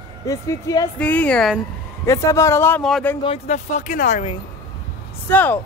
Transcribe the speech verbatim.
It's P T S D and it's about a lot more than going to the fucking army. So,